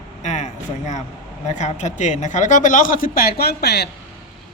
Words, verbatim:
อ่าสวยงามนะครับชัดเจนนะครับแล้วก็เป็นล้อขอบสิบแปดกว้างแปด